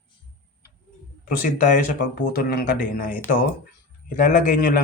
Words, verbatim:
Proceed tayo sa pagputol ng kadena. Ito, ilalagay nyo lang